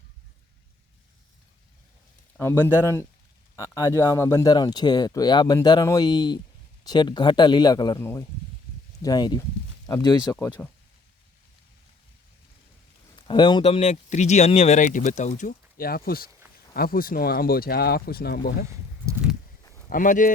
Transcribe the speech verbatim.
આ બંધારણ આ જો આમાં બંધારણ છે તો આ બંધારણ હોય એ છેટ ઘાટા લીલા કલરનું હોય જાણી રહ્યું આપ જોઈ શકો છો. હવે હું તમને એક ત્રીજી અન્ય વેરાયટી બતાવું છું. એ આફૂસ આફૂસનો આંબો છે. આ આફૂસનો આંબો છે. આમાં જે